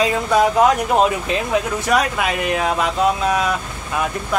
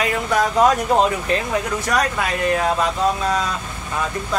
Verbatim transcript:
Đây chúng ta có những cái bộ điều khiển về cái đuôi xới. Cái này thì bà con à, chúng ta